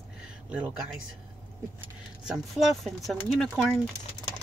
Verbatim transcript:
little guys. Some fluff and some unicorns.